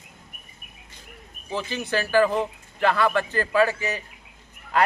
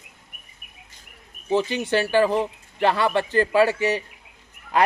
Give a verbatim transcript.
coaching centre हो जहां बच्चे पढ़ के